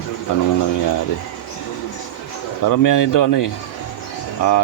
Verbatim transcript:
anong nangyari. Paramihan ito ano eh. Ah,